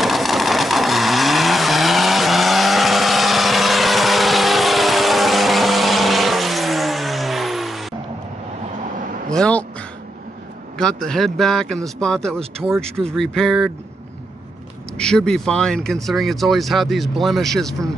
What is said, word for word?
Well, got the head back and the spot that was torched was repaired. Should be fine considering it's always had these blemishes from